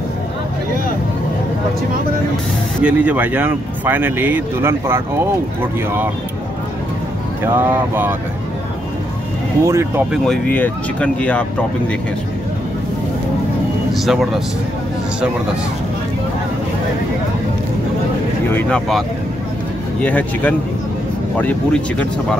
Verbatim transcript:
ये लीजिए भाईजान, फाइनली दुल्हन पराठा। ओ गुड यार, क्या बात है। पूरी टॉपिंग हुई हुई है चिकन की, आप टॉपिंग देखें इसमें, ज़बरदस्त ज़बरदस्त। ये हुई ना बात, ये है चिकन और ये पूरी चिकन से भरा